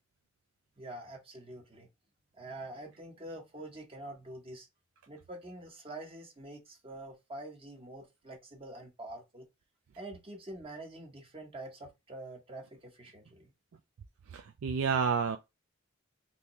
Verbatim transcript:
Yeah, absolutely. Uh, I think uh, four G cannot do this. Networking slices makes uh, five G more flexible and powerful, and it keeps in managing different types of tra- traffic efficiently. Yeah,